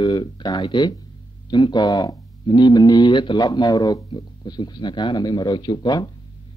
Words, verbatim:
cái thế chúng có mình đi mình đi từ lót màu rồi của xung quanh cá là mình mà rồi chịu con